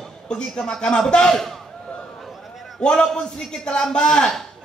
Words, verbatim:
pergi ke mahkamah, betul? Walaupun sedikit terlambat,